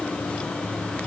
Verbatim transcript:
(no speech)